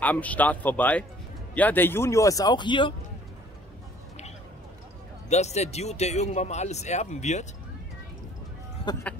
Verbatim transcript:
am Start vorbei. Ja, der Junior ist auch hier. Das ist der Dude, der irgendwann mal alles erben wird.